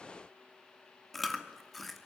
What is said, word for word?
(no speech)